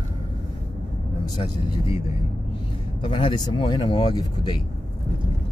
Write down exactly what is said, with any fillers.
المساجد الجديدة هنا. طبعا هذه يسموها هنا مواقف كودي.